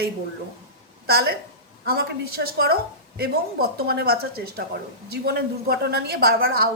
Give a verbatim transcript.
এই বললো। তাহলে আমাকে বিশ্বাস করো এবং বর্তমানে বাঁচার চেষ্টা করো। জীবনের দুর্ঘটনা নিয়ে বারবার আউ